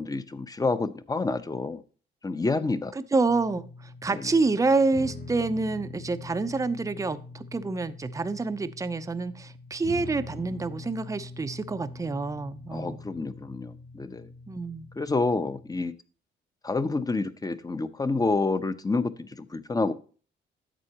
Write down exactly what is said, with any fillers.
들이 좀 싫어하거든요. 화가 나죠. 저는 이해합니다. 그죠. 같이 네네. 일했을 때는 이제 다른 사람들에게 어떻게 보면 이제 다른 사람들 입장에서는 피해를 받는다고 생각할 수도 있을 것 같아요. 아 어. 그럼요, 그럼요. 네네. 음. 그래서 이 다른 분들이 이렇게 좀 욕하는 거를 듣는 것도 이제 좀 불편하고